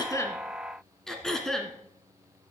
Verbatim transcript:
(no speech)